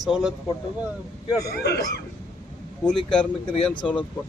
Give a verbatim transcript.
ಸವಲತ್ತು ಕೊಟ್ಟು ಕೇಳ್ರಿ. ಕೂಲಿ ಕಾರ್ಮಿಕರಿಗೆ ಏನು ಸವಲತ್ತು ಕೊಟ್ಟು